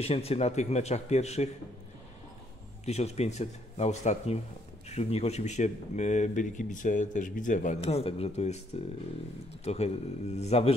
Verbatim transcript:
tysięcy na tych meczach pierwszych, tysiąc pięćset na ostatnim. Wśród nich oczywiście byli kibice też Widzewa, tak. Także to jest trochę zawyżone.